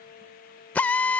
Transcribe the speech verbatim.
(no speech)